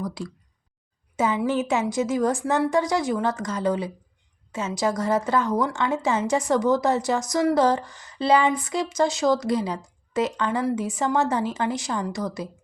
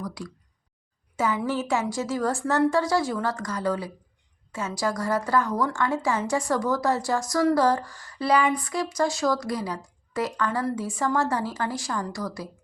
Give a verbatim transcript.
होती. त्यांनी त्यांचे दिवस नंतरच्या जीवनात घालवले. त्यांच्या घरात राहून आणि त्यांच्या सभोवतालच्या सुंदर लँडस्केपचा शोध घेण्यात ते आनंदी, समाधानी आणि शांत होते.